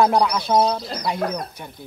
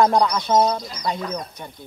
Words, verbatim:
আপনারা আসার বাইরে হচ্ছে আর কি।